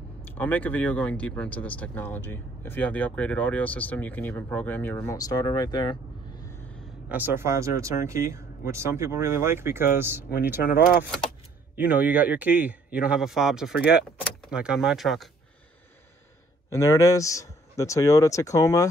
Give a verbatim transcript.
I'll make a video going deeper into this technology. If you have the upgraded audio system, you can even program your remote starter right there. S R fifty turnkey, which some people really like because when you turn it off, you know you got your key. You don't have a fob to forget, like on my truck. And there it is, the Toyota Tacoma